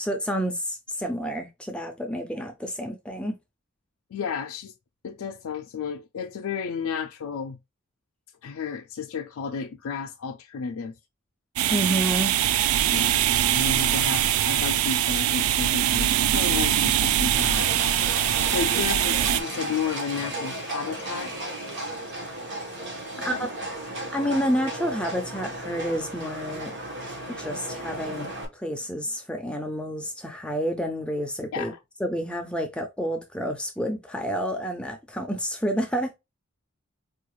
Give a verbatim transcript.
So it sounds similar to that, but maybe not the same thing. Yeah, she's it does sound similar. It's a very natural. Her sister called it grass alternative. Mm-hmm. So yours is more of a natural habitat. Uh, I mean, the natural habitat part is more just having places for animals to hide and raise their yeah. babies. So we have like an old gross wood pile, and that counts for that.